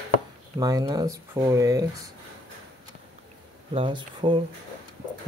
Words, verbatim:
minus four x plus four.